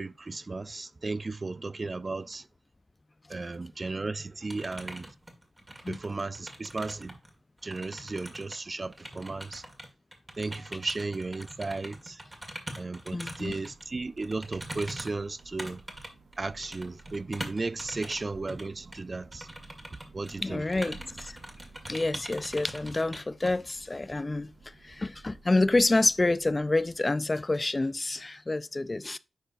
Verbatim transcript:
Merry Christmas. Thank you for talking about um, generosity and performance. Is Christmas a generosity or just social performance? Thank you for sharing your insights. Um, but there's still a lot of questions to ask you. Maybe in the next section, we are going to do that. What do you All think? right. Yes, yes, yes. I'm down for that. I am. I'm in the Christmas spirit, and I'm ready to answer questions. Let's do this.